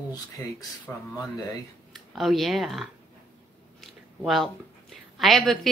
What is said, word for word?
Fool's cakes from Monday. Oh, yeah. Well, I have a